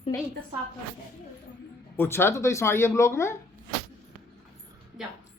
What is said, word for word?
नहीं तो साफ कर पूछा है तो तो इसमाइल ब्लॉग में जा